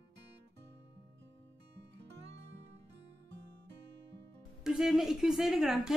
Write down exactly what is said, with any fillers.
Üzerine iki yüz elli gram